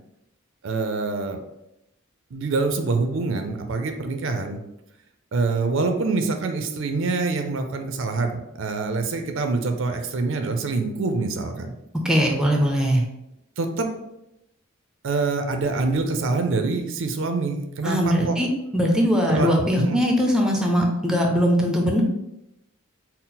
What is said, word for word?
Eee, di dalam sebuah hubungan, apalagi pernikahan, eee, walaupun misalkan istrinya yang melakukan kesalahan, eee, let's say kita ambil contoh ekstrimnya adalah selingkuh misalkan. Oke, boleh boleh. Tetep, eee, ada andil kesalahan dari si suami, Ah, kenapa kok berarti berarti dua dua pihaknya itu sama-sama nggak belum tentu bener?